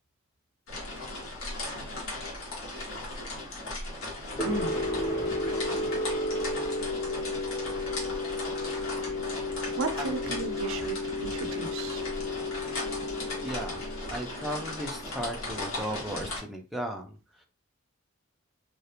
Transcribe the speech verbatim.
What Filipino dish would you introduce? Yeah, I'd probably start with adobo or sinigang.